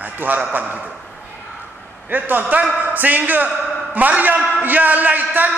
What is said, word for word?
Nah, itu harapan kita. Eh, tonton, sehingga Maryam, ya laitan